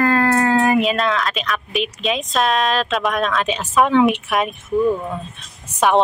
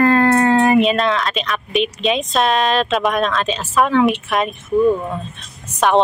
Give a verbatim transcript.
Yan ang ating update guys sa trabaho ng ating asawa ng mekaniko. Asawa